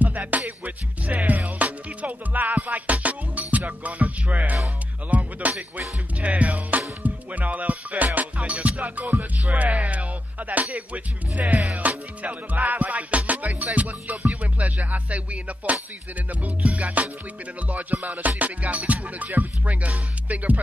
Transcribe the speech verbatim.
of that pit with two tails. He told the lies like the truth, stuck on a trail, along with the pig with two tails. When all else fails, then you're stuck on the trail of that pig with two tails. He telling lies like the truth. They say, what's your viewing pleasure? I say we in the fall season in the boot. Got you sleeping in a large amount of sheep and got me tuna Jerry Springer. Finger